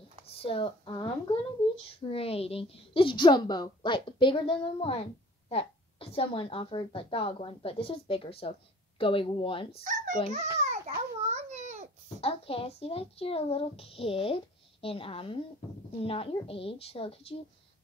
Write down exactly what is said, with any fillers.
So I'm gonna be trading this Jumbo, like bigger than the one that someone offered, like dog one, but this is bigger. So going once, oh my going. God, I want it. Okay, I see that you're a little kid, and I'm not your age. So could you